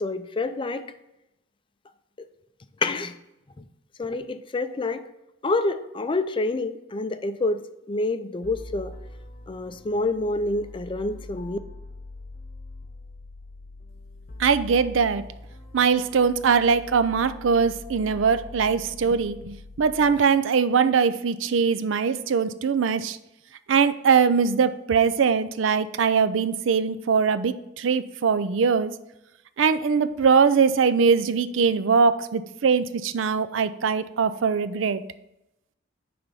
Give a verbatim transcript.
So it felt like, sorry, it felt like all, all training and the efforts made those uh, uh, small morning runs a mean. I get that. Milestones are like a markers in our life story, but sometimes I wonder if we chase milestones too much and uh, miss the present. Like I have been saving for a big trip for years, and in the process, I missed weekend walks with friends, which now I kind of uh, regret.